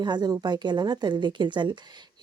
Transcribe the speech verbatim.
हा जर उपाय केला ना तरी देखील चालेल.